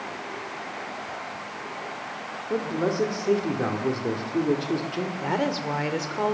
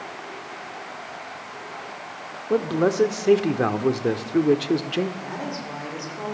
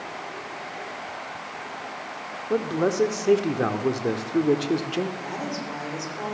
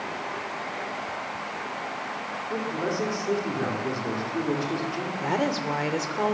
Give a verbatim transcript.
What blessed safety valve was this through which his junk That is why it is called